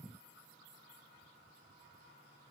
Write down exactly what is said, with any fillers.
(no speech)